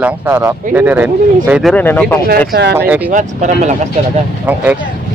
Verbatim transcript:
Lang, sa harap. Pwede rin. Pwede rin, ano, pang X, pang X. ninety watts para malakas talaga. Pang X.